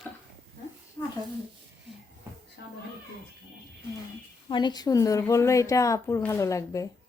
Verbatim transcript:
অনেক সুন্দর বললো, এটা আপুর ভালো লাগবে।